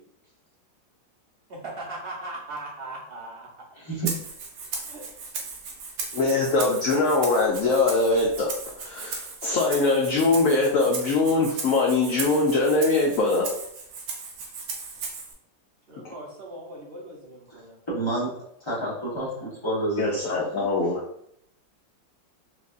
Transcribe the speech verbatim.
بهتاب جونم اومده حالا بهتاب ساینا جون بهتاب جون مانی جون جا نمیایید بالا پارسا با هم والیبال بازی نمیکنم من تنفس فوتبال بازی نمیکنم